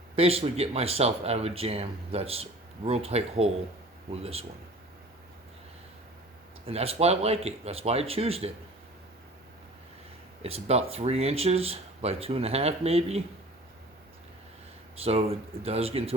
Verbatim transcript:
basically get myself out of a jam that's real tight hole with this one. And that's why I like it. That's why I choose it. It's about three inches by two and a half maybe. So it does get into